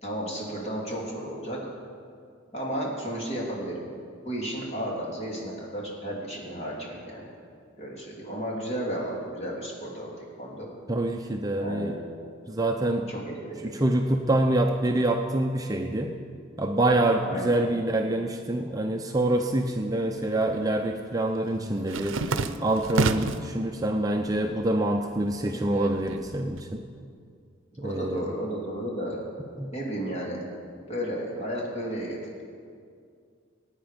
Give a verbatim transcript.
Tamam, sıfırdan çok zor olacak ama sonuçta yapabilirim. Bu işin A'dan Z'sine kadar her şeyine hakim yani. Böyle söyleyeyim. Ama güzel bir alan, güzel bir spor dalı tekvando. Tabii ki de yani zaten çok şu çocukluktan beri yaptığım bir şeydi. Ya bayağı güzel bir ilerlemiştin. Hani sonrası için de mesela ilerideki planların için de bir antrenörlük düşünürsen bence bu da mantıklı bir seçim olabilir senin için. O da doğru, o da doğru da ne bileyim yani böyle hayat böyle